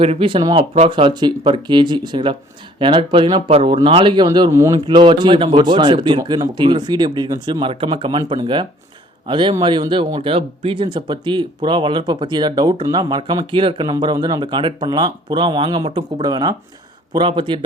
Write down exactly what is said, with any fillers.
Rupees என்னமோ approx ஆச்சு per KG. சரிங்களா, எனக்கு பார்த்தீங்கன்னா பர் ஒரு நாளைக்கு வந்து ஒரு மூணு கிலோ வச்சு நம்ம பேர்ட்ஸ் எப்படி இருக்குது, நம்ம கொடுக்குற ஃபீடு எப்படி இருக்குன்னு சொல்லி மறக்காமல் கமெண்ட் பண்ணுங்கள். அதே மாதிரி வந்து உங்களுக்கு ஏதாவது பீஜன்ஸை பற்றி, புறா வளர்ப்பை பற்றி ஏதாவது டவுட் இருந்தால் மறக்காமல் கீழே இருக்க நம்பரை வந்து நம்மளை கான்டாக்ட் பண்ணலாம். புறா வாங்க மட்டும் கூப்பிட வேணாம், புறா பற்றி